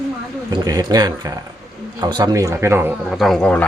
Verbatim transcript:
เพิ่นก็เฮ็ดงานก็เอาซ้ำนี่ล่ะพี่น้องบ่ต้องเว้าหลาย